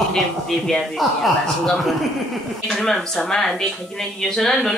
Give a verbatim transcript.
Bibi bibi bibi basi ngabona. Ndio msamaha ndeka kina hiyo ndo